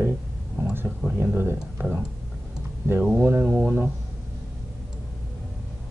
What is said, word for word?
Okay. Vamos a ir cogiendo de, perdón, de uno en uno.